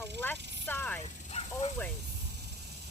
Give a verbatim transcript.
left side, always.